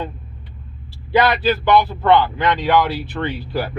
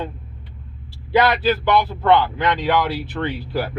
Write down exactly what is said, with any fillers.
Guy just bought some product. Man, I need all these trees cut.